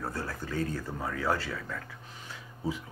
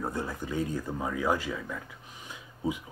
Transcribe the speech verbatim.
You know, they're like the lady at the mariachi I met, who's